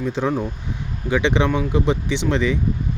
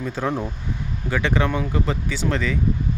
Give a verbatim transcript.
मित्रांनो, गट क्रमांक बत्तीसमध्ये